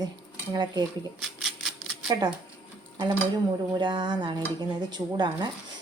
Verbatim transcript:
അങ്ങനെ കേൾപ്പിക്കും കേട്ടോ. നല്ല മുരു മുരു മുരാന്നാണ് ഇരിക്കുന്നത്. ഇത് ചൂടാണ്.